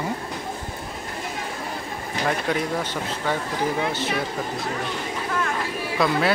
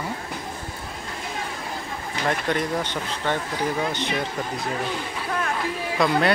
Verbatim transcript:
like करिएगा, subscribe करिएगा, share कर दीजिएगा, कमेंट